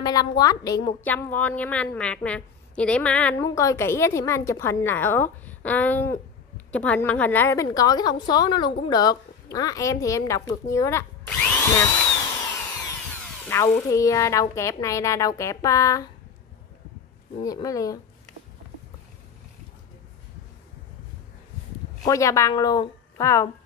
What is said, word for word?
mươi lăm oát, điện một trăm vôn nha mấy anh. Mạc nè. Thì để mà anh muốn coi kỹ thì mấy anh chụp hình lại ở à, chụp hình màn hình lại để mình coi cái thông số nó luôn cũng được. Đó, em thì em đọc được nhiêu đó đó. Nè. Đầu thì đầu kẹp này là đầu kẹp uh, mấy lìa. Có da băng luôn, phải không?